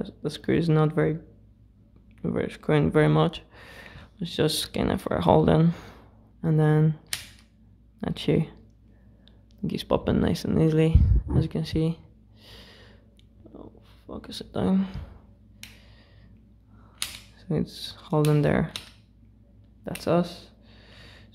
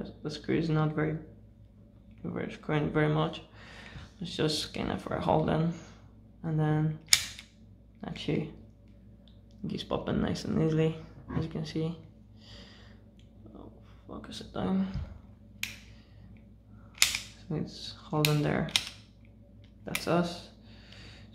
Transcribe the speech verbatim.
The screw is not very, very screwing very much. It's just kind of for holding, and then actually it keeps popping nice and easily, as you can see. I'll focus it down. So it's holding there. That's us.